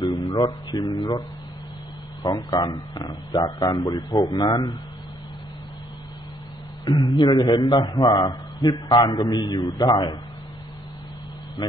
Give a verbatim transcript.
ดื่มรสชิมรสของการจากการบริโภคนั้น นี่เราจะเห็นได้ว่านิพพานก็มีอยู่ได้ใน